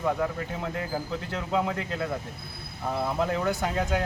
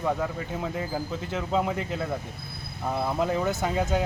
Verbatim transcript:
बाजारपेठेमध्ये गणपतीच्या रूपामध्ये केल्या जाते. आम्हाला एवढंच सांगायचं आहे